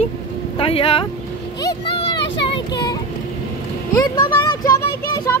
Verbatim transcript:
তাইয়া ঈদ মোবারক সবাইকে, ঈদ মোবারক সবাইকে।